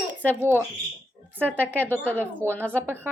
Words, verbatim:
Це во все таке до телефона запихаю.